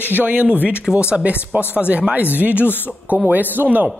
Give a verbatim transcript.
Deixe joinha no vídeo que vou saber se posso fazer mais vídeos como esses ou não.